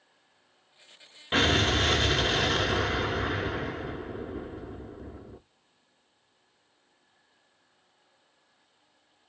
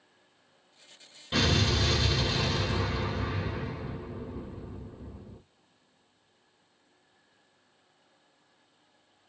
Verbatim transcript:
(no speech)